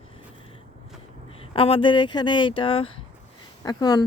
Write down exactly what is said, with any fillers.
আমাদের এখানে এটা এখন